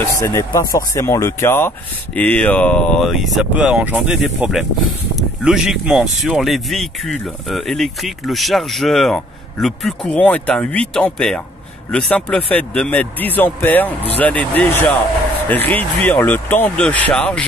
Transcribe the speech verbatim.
Ce n'est pas forcément le cas et euh, ça peut engendrer des problèmes. Logiquement, sur les véhicules euh, électriques, le chargeur le plus courant est un huit ampères. Le simple fait de mettre dix ampères, vous allez déjà réduire le temps de charge